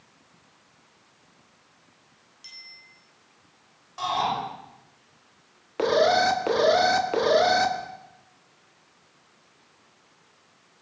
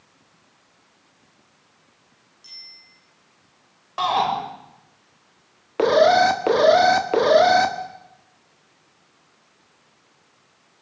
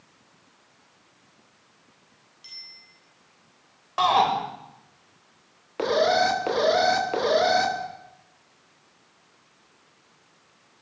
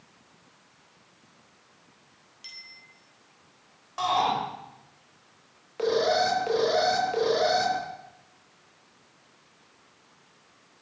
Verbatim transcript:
(no speech)